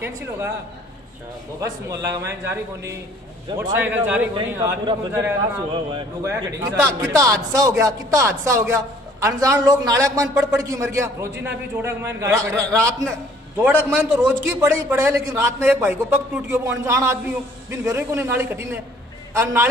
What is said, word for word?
cancel होगा बस मोहल्ला में जारी कोनी मोटरसाइकिल जारी कोनी आदमी को जा रहा है कितना कितना हादसा हो गया कितना हादसा हो गया अनजान लोग नाड़क मान पड़ पड़ की मर गया रोजीना भी जोड़क मान गाड़ी रात में जोड़क मान तो रोज की पड़े ही पड़े है लेकिन रात में एक भाई को पग टूट गया वो अनजान आदमी हो दिन वेरे को नाली कटी ने